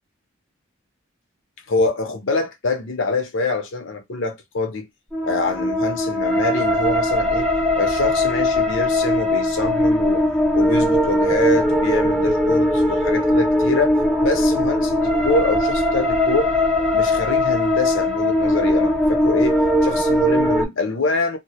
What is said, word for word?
هو خد بالك ده جديد عليا شوية، علشان أنا كل اعتقادي آه، عن المهندس المعماري إن هو مثلا إيه، الشخص ماشي بيرسم وبيصمم و- وبيظبط واجهات وبيعمل داشبوردز وحاجات كده كتيرة. بس مهندس الديكور أو الشخص بتاع الديكور مش خريج هندسة من وجهة نظري. أنا كنت فاكره إيه، شخص ملم بالألوان